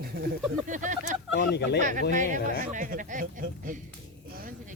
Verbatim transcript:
ตอนนี้ก็เละบ่แห้งแล้ว